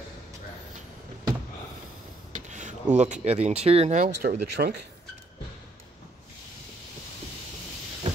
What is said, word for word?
We'll look at the interior now. We'll start with the trunk.